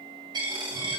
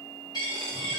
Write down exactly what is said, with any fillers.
(no speech)